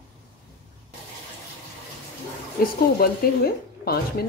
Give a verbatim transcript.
इसको उबलते हुए पाँच मिनट